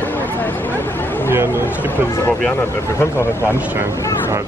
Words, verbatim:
Hier, es gibt ja diese Bobbianer-App. Wir können es auch jetzt mal anstellen. Halt.